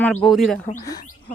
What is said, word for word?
আমার বৌদি দেখো